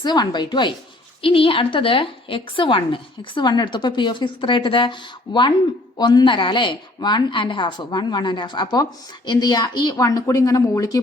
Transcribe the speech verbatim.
X one by two ആയി. ഇനി അടുത്തത് എക്സ് വണ്ണ് എക്സ് വൺ എടുത്തപ്പോൾ പി ഓഫ് എക്സ് എത്ര ആയിട്ടത് വൺ ഒന്നര അല്ലേ, one and half one one and half. അപ്പോൾ എന്ത് ചെയ്യുക, ഈ വണ്ണ് കൂടി ഇങ്ങനെ മുകളിലേക്ക്